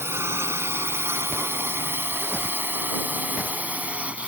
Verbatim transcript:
(no speech)